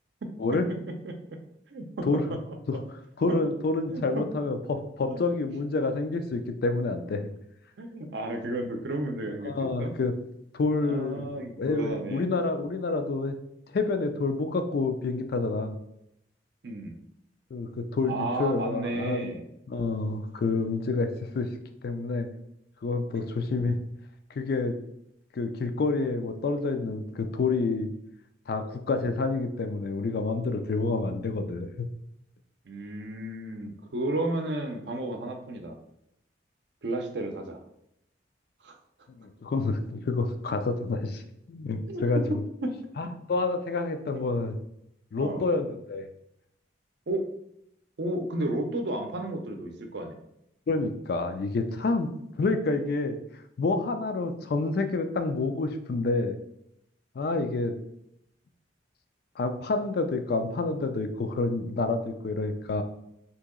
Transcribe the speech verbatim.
뭐를? 돌, 도, 돌은, 돌은 잘못하면 법, 법적인 문제가 생길 수 있기 때문에 안 돼. 아, 그건 또 그런 문제가 아, 있겠다. 그 돌, 아, 왜- 그러네. 우리나라, 우리나라도 해변에 돌 못 갖고 비행기 타잖아. 음. 그, 그 돌 아, 유출, 맞네. 어, 그 문제가 있을 수 있기 때문에 그건 또 조심히, 그게 그 길거리에 뭐 떨어져 있는 그 돌이 다 국가 재산이기 때문에 우리가 마음대로 들고 가면 안 되거든. 음, 그러면은 방법은 하나뿐이다. 글라시대를 사자. 그거는, 그거는 가짜잖아, 씨. 그래가지고, 아, 또 하나 생각했던 거는 어. 로또였는데, 오, 오, 근데 로또도 안 파는 것들도 있을 거 아니야? 그러니까 이게 참, 그러니까 이게 뭐 하나로 전 세계를 딱 모으고 싶은데, 아, 이게 안 파는 데도 있고 안 파는 데도 있고 그런 나라도 있고 이러니까